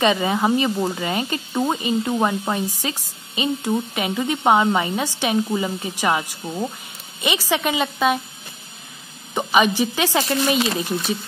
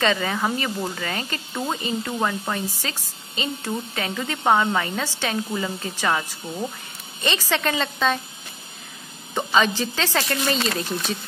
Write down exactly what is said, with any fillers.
कर रहे हैं, हम ये बोल रहे हैं कि two into one point six into ten to the power minus ten coulomb के चार्ज को एक सेकंड लगता है। तो जितने सेकंड में ये देखिए